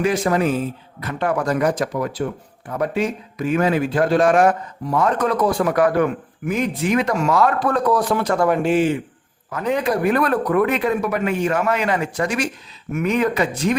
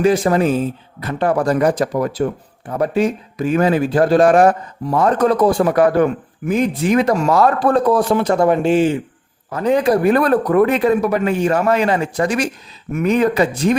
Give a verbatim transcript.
సందేశమని ఘంటాపదంగా చెప్పవచ్చు. కాబట్టి ప్రియమైన విద్యార్థులారా, మార్కుల కోసము కాదు, మీ జీవిత మార్పుల కోసం చదవండి. అనేక విలువలు క్రోడీకరింపబడిన ఈ రామాయణాన్ని చదివి మీ యొక్క జీవిత